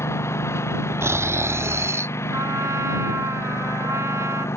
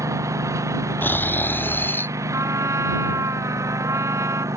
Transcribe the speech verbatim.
(no speech)